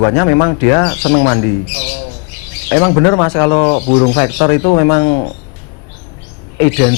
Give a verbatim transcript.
Buahnya memang dia seneng mandi. Oh. Emang bener Mas, kalau burung vektor itu memang identik